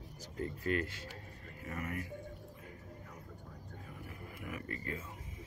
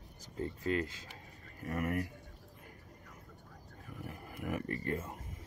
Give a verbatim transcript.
It's a big fish. You know what I mean? That big go.